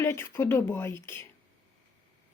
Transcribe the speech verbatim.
Вподобайки.